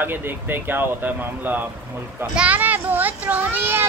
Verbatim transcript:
आगे देखते हैं क्या होता है मामला मुल्क का। बहुत रो रही है।